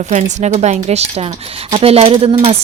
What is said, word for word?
ഫ്രണ്ട്സിനൊക്കെ ഭയങ്കര ഇഷ്ടമാണ്. അപ്പോൾ എല്ലാവരും ഇതൊന്ന് മസ്റ്റ്